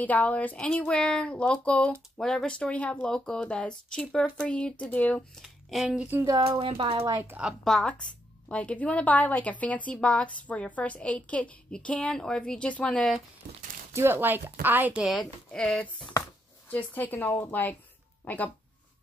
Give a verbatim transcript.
dollars anywhere local, whatever store you have local that's cheaper for you to do. And you can go and buy like a box. Like if you want to buy like a fancy box for your first aid kit, you can. Or if you just want to do it like I did, it's just take an old like like a